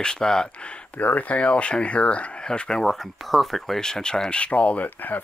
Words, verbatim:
that. But everything else in here has been working perfectly since I installed it. Have